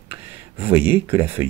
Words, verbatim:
Vous voyez que la feuille